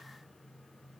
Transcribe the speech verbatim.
(no speech)